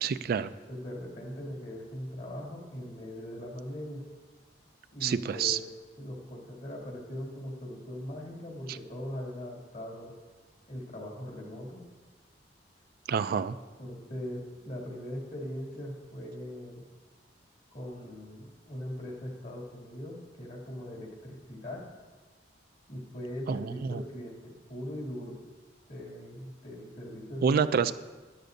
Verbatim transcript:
Sí, claro. Entonces de repente me quedé sin trabajo en medio de la pandemia y Sí, pues pues. los call centers aparecieron como solución mágica porque todos habían adaptado el trabajo remoto. Ajá. Entonces la primera experiencia fue con una empresa de Estados Unidos que era como de electricidad y fue servicio Oh. al cliente puro y duro del, del servicio al Una cliente. tras